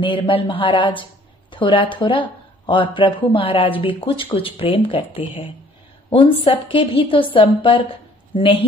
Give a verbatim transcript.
निर्मल महाराज थोड़ा थोड़ा और प्रभु महाराज भी कुछ कुछ प्रेम करते हैं। उन सबके भी तो संपर्क नहीं